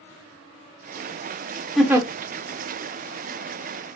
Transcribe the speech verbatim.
(no speech)